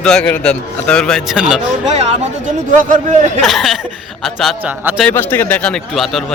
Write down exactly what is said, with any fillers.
দোয়া করে দেন আতাউর ভাইয়ের জন্য। আতাউর ভাই আমাদের জন্য দোয়া করবে। আচ্ছা আচ্ছা আচ্ছা এই পাশ থেকে দেখান একটু আতাউর ভাই।